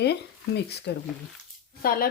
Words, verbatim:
ये मिक्स करूँगी। मसाला